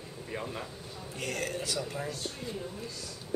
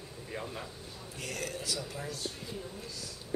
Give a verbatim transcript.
Beyond that. Yeah, that's our plan.